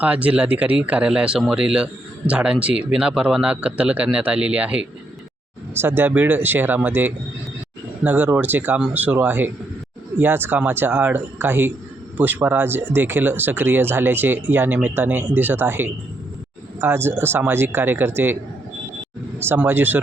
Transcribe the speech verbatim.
आज जिल्हाधिकारी कार्यालयासमोरील झाडांची विनापरवाना कत्तल करण्यात आलेली आहे. सध्या बीड शहरामध्ये नगर रोडचे काम सुरू आहे. याच कामाच्या आड काही पुष्पराज देखील सक्रिय झाल्याचे या निमित्ताने दिसत आहे. आज सामाजिक कार्यकर्ते संभाजी